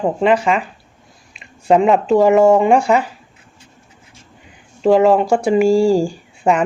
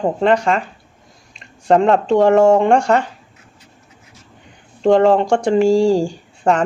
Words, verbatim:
หกนะคะสำหรับตัวรองนะคะตัวรองก็จะมีสาม